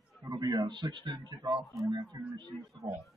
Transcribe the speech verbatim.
It'll be a six ten kickoff when Mattoon receives the ball.